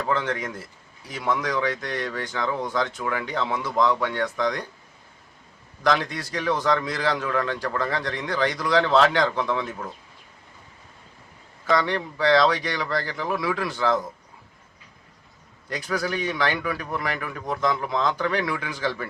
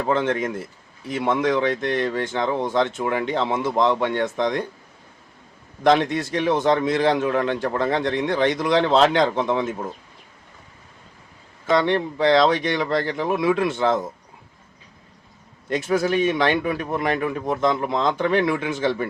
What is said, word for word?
చెప్పడం జరిగింది. ఈ మందు ఎవరైతే వేసినారో ఒకసారి చూడండి, ఆ మందు బాగా పనిచేస్తుంది, దాన్ని తీసుకెళ్ళి ఒకసారి మీరు కానీ చూడండి అని చెప్పడం కానీ జరిగింది. రైతులు కానీ వాడినారు కొంతమంది ఇప్పుడు. కానీ యాభై కేజీల ప్యాకెట్లలో న్యూట్రిన్స్ రాదు. ఎక్స్పెషల్లీ ఈ nine twenty four nine twenty four దాంట్లో మాత్రమే న్యూట్రిన్స్ కలిపింది.